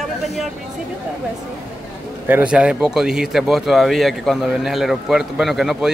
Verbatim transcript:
Hemos venido al principio tal vez sí. Pero si hace poco dijiste vos todavía que cuando venís al aeropuerto, bueno, que no podías